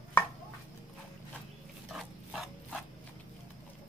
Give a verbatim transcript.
(no speech)